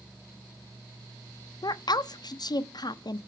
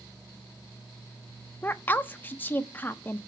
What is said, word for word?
Where else could she have caught them?